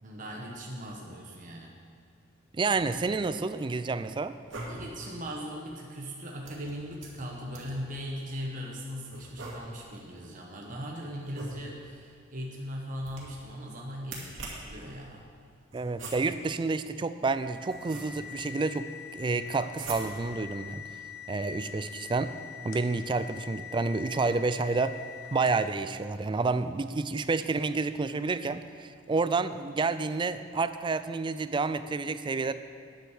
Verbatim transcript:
Yani senin nasıl İngilizcen mesela? Evet. Ya yurt dışında işte çok bence çok hızlı bir şekilde çok e, katkı sağladığını duydum ben. E, üç beş kişiden. Benim bir iki arkadaşım gitti. Hani üç ayda beş ayda bayağı değişiyorlar. Yani adam iki üç beş kelime İngilizce konuşabilirken oradan geldiğinde artık hayatını İngilizce devam ettirebilecek seviyede